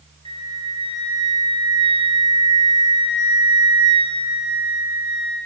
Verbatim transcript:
(no speech)